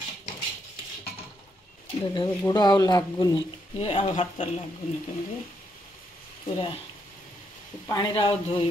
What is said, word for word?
देखो गुड़ आउ लगुनि ये आ हाथ लगुनि पुरा पानी आउ धोई